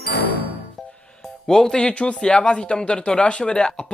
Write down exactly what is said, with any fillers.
Wow, takže čus, já vás vítám u tohoto dalšího videa a